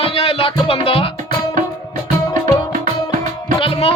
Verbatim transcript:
ਲੱਖ ਬੰਦਾ ਕਲਮਾਂ